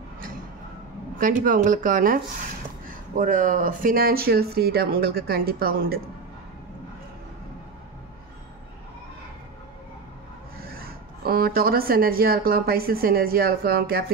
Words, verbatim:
கண்டிப்பாக உங்களுக்கான ஒரு ஃபினான்ஷியல் ஃப்ரீடம் உங்களுக்கு கண்டிப்பாக உண்டு. டாரஸ் எனர்ஜியாக இருக்கலாம், பைசஸ் எனர்ஜியாக இருக்கலாம், கேப்ரி